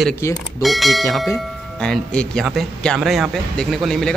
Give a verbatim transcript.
रखिए, दो, एक यहाँ पे एंड एक यहाँ पे। कैमरा यहाँ पे देखने को नहीं मिलेगा।